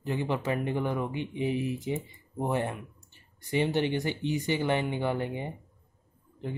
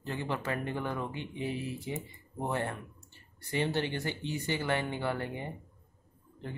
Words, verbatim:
जो कि परपेंडिकुलर होगी ए ई के, वो है एम। सेम तरीके से ई से एक लाइन निकालेंगे जो कि